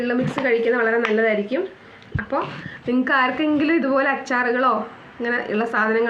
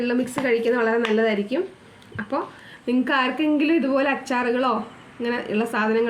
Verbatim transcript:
വെള്ള മിക്സ് കഴിക്കുന്നത് വളരെ നല്ലതായിരിക്കും. അപ്പോൾ നിങ്ങൾക്ക് ആർക്കെങ്കിലും ഇതുപോലെ അച്ചാറുകളോ ഇങ്ങനെ ഉള്ള സാധനങ്ങൾ